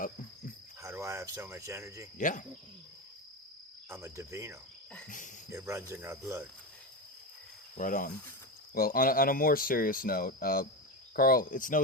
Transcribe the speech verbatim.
How do I have so much energy? Yeah. I'm a Divino. It runs in our blood. Right on. Well, on a, on a more serious note, uh, Carl, it's no